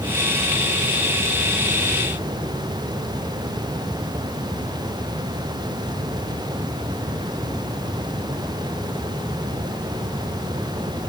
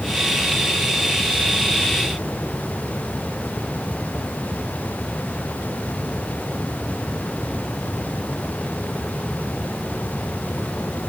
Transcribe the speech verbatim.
(no speech)